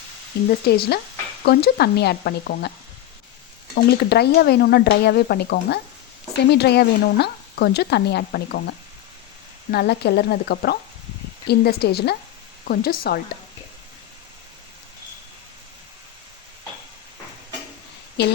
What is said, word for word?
இந்த ஸ்டேஜில் கொஞ்சம் தண்ணி ஆட் பண்ணிக்கோங்க. உங்களுக்கு ட்ரையாக வேணும்னா ட்ரையாகவே பண்ணிக்கோங்க. செமி ட்ரையாக வேணும்னா கொஞ்சம் தண்ணி ஆட் பண்ணிக்கோங்க. நல்லா கிளறினதுக்கப்புறம் இந்த ஸ்டேஜில் கொஞ்சம் சால்ட்